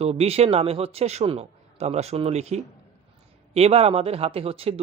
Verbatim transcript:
তো বিশের নামে হচ্ছে শূন্য, তো আমরা শূন্য লিখি। এবার আমাদের হাতে হচ্ছে